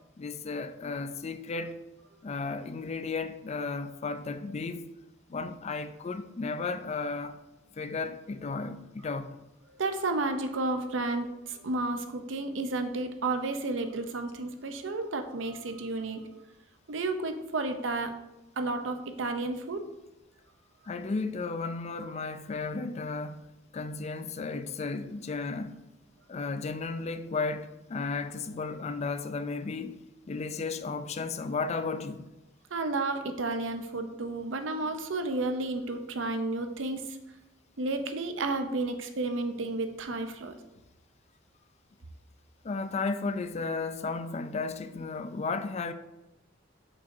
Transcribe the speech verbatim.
this uh, uh, secret uh, ingredient uh, for the beef one I could never uh, figure it out. It out. That's the magic of grandma's cooking, isn't it? Always a little something special that makes it unique. Do you cook for Ita- a lot of Italian food? I do it uh, one more my favorite uh, conscience. uh, It's uh, gen- uh, genuinely quite uh, accessible and also the maybe delicious options. What about you? I love Italian food too, but I'm also really into trying new things. Lately, I have been experimenting with Thai flours. Uh, Thai food is uh, sound fantastic. Uh, What have